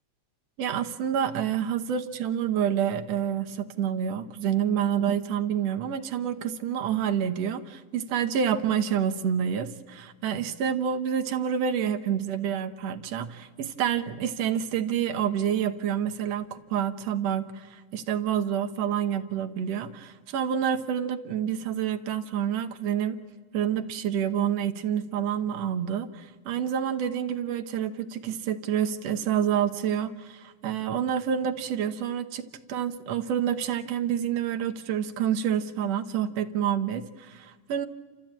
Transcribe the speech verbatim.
Ya aslında e, hazır çamur böyle e, satın alıyor kuzenim. Ben orayı tam bilmiyorum ama çamur kısmını o hallediyor. Biz sadece yapma aşamasındayız. E, işte bu bize çamuru veriyor hepimize birer parça. İster isteyen istediği objeyi yapıyor. Mesela kupa, tabak, işte vazo falan yapılabiliyor. Sonra bunları fırında biz hazırladıktan sonra kuzenim fırında pişiriyor. Bu onun eğitimini falan da aldı. Aynı zamanda dediğin gibi böyle terapötik hissettiriyor, stresi azaltıyor. Ee, onlar fırında pişiriyor. Sonra çıktıktan o fırında pişerken biz yine böyle oturuyoruz, konuşuyoruz falan. Sohbet, muhabbet. Fırın